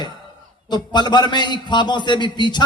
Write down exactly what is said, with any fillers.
तो पल भर में ही ख्वाबों से भी पीछा